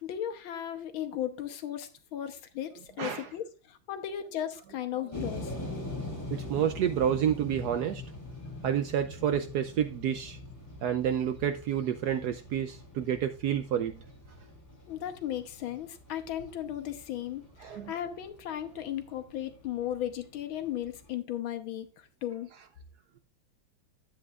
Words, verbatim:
Do you have a go-to source for scripts recipes, or do you just kind of browse? It's mostly browsing to be honest. I will search for a specific dish and then look at few different recipes to get a feel for it. That makes sense. I tend to do the same. I have been trying to incorporate more vegetarian meals into my week too.